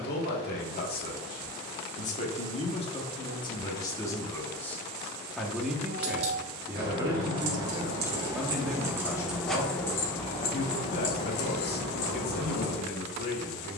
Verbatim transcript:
Hul Day Cluster, inspecting numerous documents and registers and bills. And when he came, he had a very good visitor, unending fashion of alcohol. He was there, of course, against anyone in the radio.